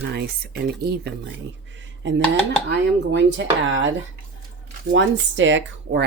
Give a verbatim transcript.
nice and evenly. And then I am going to add one stick or